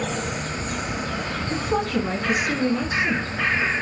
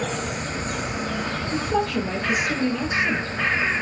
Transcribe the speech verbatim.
The flutterwave was singing excellent.